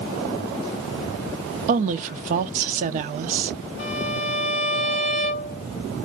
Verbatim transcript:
"Only for faults," said Alice.